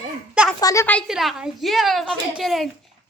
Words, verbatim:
That's on the fight today. Yeah, I'm kidding.